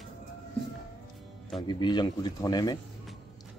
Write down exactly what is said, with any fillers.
ताकि बीज अंकुरित होने में